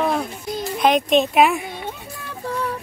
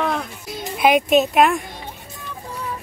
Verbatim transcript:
Hai tita.